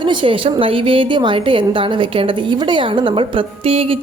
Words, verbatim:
അതിനുശേഷം നൈവേദ്യമായിട്ട് എന്താണ് വെക്കേണ്ടത്? ഇവിടെയാണ് നമ്മൾ പ്രത്യേകിച്ച്